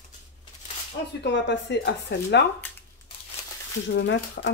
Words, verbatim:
Ensuite, on va passer à celle-là que je veux mettre à